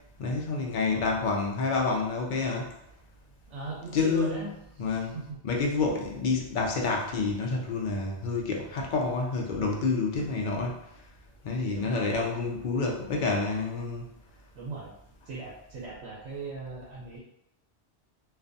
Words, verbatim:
Đấy, xong thì ngày đạp khoảng hai ba vòng là ok rồi. Ờ, chứ mà mấy cái vội đi đạp xe đạp thì nói thật luôn là hơi kiểu hardcore, hơi kiểu đầu tư đầu tiếp này nọ. Đấy thì nó là em không cứu được, tất cả là đúng rồi, xe đạp xe đạp là cái anh nghĩ